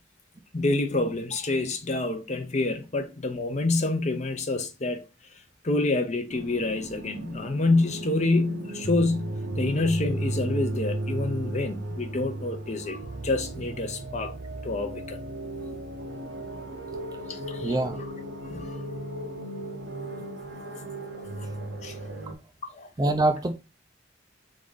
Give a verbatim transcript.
daily problems, stress, doubt, and fear. But the moment some reminds us that truly ability, we rise again. Hanumanji's story shows the inner strength is always there, even when we don't notice it. Just need a spark to awaken. Yeah, and after